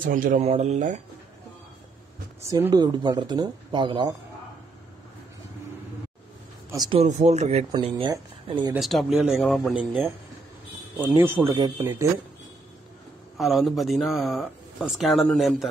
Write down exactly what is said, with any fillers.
செவன்ஜீரோ மாடல்ல செண்டு எப்படி பண்றதுன்னு பார்க்கலாம். ஃபர்ஸ்ட் ஒரு ஃபோல்டர் கிரியேட் பண்ணீங்க. நீங்கள் டெஸ்க்டாப்லேயோ இல்லை எங்கே பண்ணீங்க. ஒரு நியூ ஃபோல்டர் கிரியேட் பண்ணிவிட்டு அதில் வந்து பார்த்தீங்கன்னா ஸ்கேனர்னு நேம் தர